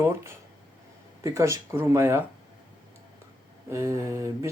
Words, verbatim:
Yoğurt, bir kaşık kuru maya, bir